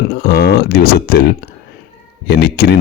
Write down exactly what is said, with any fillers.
ആ ദിവസത്തിൽ എനിക്കിനി